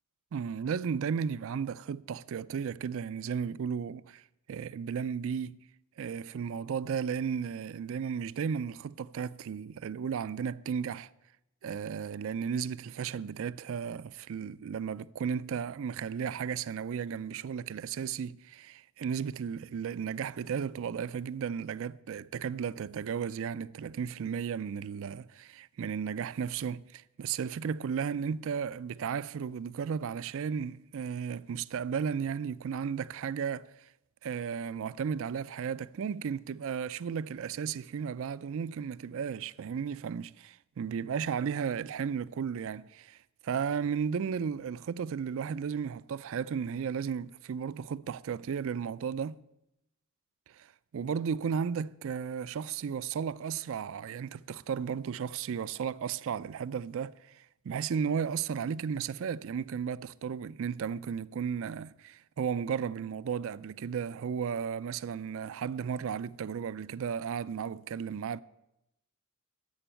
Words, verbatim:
مم، لازم دايما يبقى عندك خطة احتياطية كده، يعني زي ما بيقولوا آه، بلان بي آه، في الموضوع ده، لأن آه، دايما مش دايما الخطة بتاعت ال- الأولى عندنا بتنجح. آه، لأن نسبة الفشل بتاعتها في ال- لما بتكون أنت مخليها حاجة ثانوية جنب شغلك الأساسي، نسبة ال- ال- النجاح بتاعتها بتبقى ضعيفة جدا، لجد تكاد لا تتجاوز يعني التلاتين في المية من ال من النجاح نفسه. بس الفكرة كلها إن أنت بتعافر وبتجرب علشان آه، مستقبلا يعني يكون عندك حاجة آه، معتمد عليها في حياتك، ممكن تبقى شغلك الأساسي فيما بعد وممكن ما تبقاش، فاهمني؟ فمش مبيبقاش عليها الحمل كله يعني. فمن ضمن ال- الخطط اللي الواحد لازم يحطها في حياته إن هي لازم يبقى في برضه خطة احتياطية للموضوع ده، وبرضه يكون عندك آه، شخص يوصلك أسرع. يعني أنت بتختار برضه شخص يوصلك أسرع للهدف ده، بحيث إن هو يأثر عليك المسافات. يعني ممكن بقى تختاره بإن أنت ممكن يكون آه، هو مجرب الموضوع ده قبل كده، هو مثلا حد مر عليه التجربة قبل كده، قعد معاه واتكلم معاه